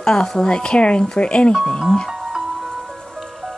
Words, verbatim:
awful at caring for anything.